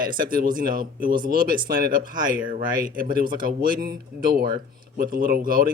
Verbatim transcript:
except it was, you know, it was a little bit slanted up higher, right? But it was like a wooden door with a little golden